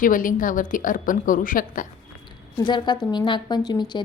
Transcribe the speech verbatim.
शिवलिंगावरती अर्पण करू शकता. जर का तुम्ही नागपंचमीच्या